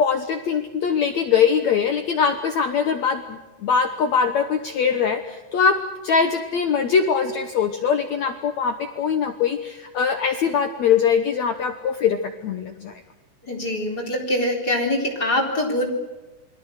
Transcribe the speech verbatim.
Positive thinking तो लेके गए ही गए हैं, लेकिन आपके सामने अगर बात बात को बार-बार कोई छेड़ रहा है, तो आप चाहे जितनी मर्ज़ी पॉजिटिव सोच लो, लेकिन आपको वहाँ पे कोई ना कोई अ, ऐसी बात मिल जाएगी जहाँ पे आपको फिर इफ़ेक्ट होने लग जाएगा। जी, मतलब क्या है क्या है ना कि आप तो भूल